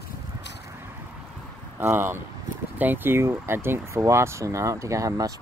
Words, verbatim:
Um, thank you, I think, for watching. I don't think I have much